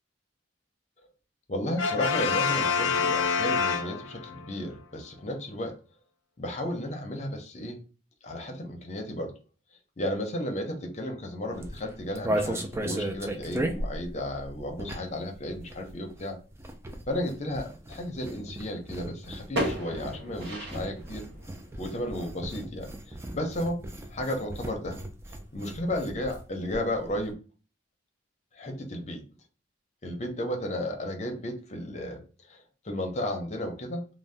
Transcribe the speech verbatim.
والله بصراحة يعني مثلًا باحب أحترم إمكانياتي بشكل كبير، بس في نفس الوقت باحاول إن أنا أعملها بس إيه، على حسب إمكانياتي برضه. يعني مثلًا لمّا لقيتها بتتكلم كذا مرّة بنت خالتي جالها مش Rifle عارف عروسة Suppressor كده في Take العيد three. وعيد ع وعروسة عايد عليها في العيد مش عارف إيه وبتاع، فأنا جبت لها حاجة زي الإنسيال كده بس خفيف شوية عشان ما ياخدوش معايا كتير وتمنه بسيط يعني، بس أهو حاجة تعتبر دخْل. المشكلة بقى اللي جاية اللي جاية بقى قريب حتّة البيت. البيت دوّة أنا أنا جايب بيت في ال في المنطقة عندنا وكده